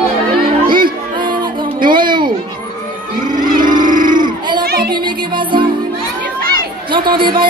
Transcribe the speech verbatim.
E voyez-vous? Elle a pas pu, mais qui passe ça? J'entends des bails.